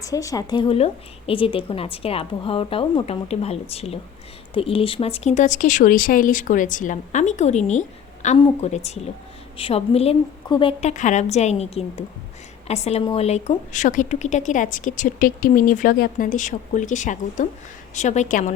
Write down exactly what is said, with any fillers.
আছে। সাথে হলো এই যে দেখুন আজকের আবহাওয়াটাও মোটামুটি ভালো ছিল। তো ইলিশ মাছ কিন্তু আজকে সরিষা ইলিশ করেছিলাম, আমি করিনি, আম্মু করেছিল। সব মিলে খুব একটা খারাপ যায়নি কিন্তু। আসসালামু আলাইকুম, শখের টুকিটাকির আজকের ছোট্ট একটি মিনি ভ্লগে আপনাদের সকলকে স্বাগতম। সবাই কেমন